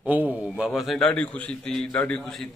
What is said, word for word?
ओ बाबा साईं ॾाढी ख़ुशी थी ॾाढी ख़ुशी